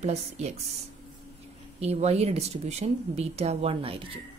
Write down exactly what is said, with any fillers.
plus x. ഈ y യുടെ distribution beta one ആയിരിക്കും.